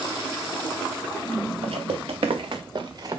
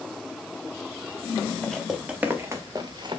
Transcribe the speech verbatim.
(no speech)